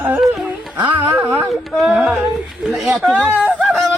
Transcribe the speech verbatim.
Ah, ah, ah.